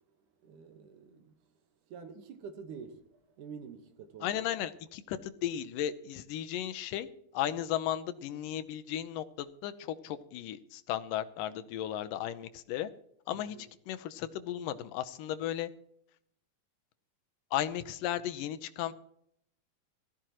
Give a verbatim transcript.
Ee, yani iki katı değil. Eminim iki katı olduğunu. Aynen aynen iki katı değil ve izleyeceğin şey aynı zamanda dinleyebileceğin noktada da çok çok iyi standartlarda diyorlardı IMAX'lere. Ama hiç gitme fırsatı bulmadım. Aslında böyle IMAX'lerde yeni çıkan